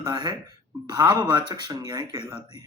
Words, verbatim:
है भाववाचक संज्ञाएं कहलाते हैं।